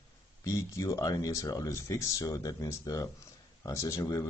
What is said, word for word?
P, Q, R, and S are always fixed, so that means the uh, stationary wave